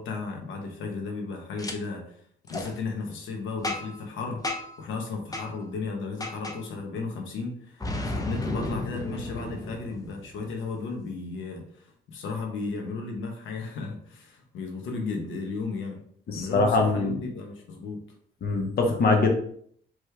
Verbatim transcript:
بتاع بعد الفجر ده بيبقى حاجة كده، بالذات إن إحنا في الصيف بقى وداخلين في الحر، وإحنا أصلا في حر والدنيا درجات الحرارة توصل أربعين وخمسين. نطلع بطلع كده أتمشى بعد الفجر، بيبقى شوية الهوا دول بي بصراحة بيعملوا لي دماغ حاجة بيظبطوا لي الجد اليوم يعني، إنما لو الصراحة الصبح اليوم من بيبقى مش مظبوط. مم، متفق معاك جدا.